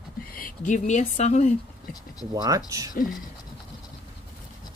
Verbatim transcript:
Give me a solid. Watch.